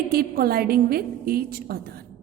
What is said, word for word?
keep colliding with each other.